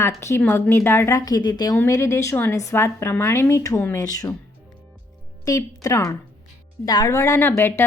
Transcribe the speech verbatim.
આખી મગની દાળ રાખી હતી તે ઉમેરી દઈશું અને સ્વાદ પ્રમાણે મીઠું ઉમેરશું. ટીપ ત્રણ, દાળવડાના બેટર